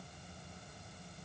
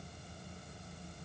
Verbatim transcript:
(no speech)